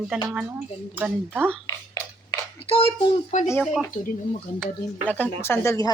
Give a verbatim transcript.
Ganda ng ano, ganda. Ikaw ay pumpalit ka ito din, maganda din. Lagang sandal